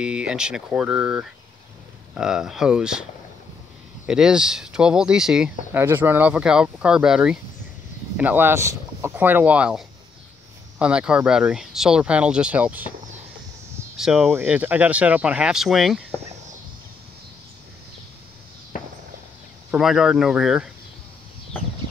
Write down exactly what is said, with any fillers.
The inch and a quarter uh, hose. It is twelve volt D C. I just run it off a car, car battery, and it lasts quite a while on that car battery. Solar panel just helps. So it, I got it set up on half swing for my garden over here.